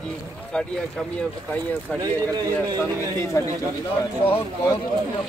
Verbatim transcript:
ਸਾਡੀਆਂ ਕਮੀਆਂ ਕਤਾਈਆਂ ਸਾਡੀਆਂ ਗਲਤੀਆਂ ਸਾਨੂੰ ਇੱਥੇ ਹੀ ਸਾਡੀ ਚੋਰੀ ਬਹੁਤ ਬਹੁਤ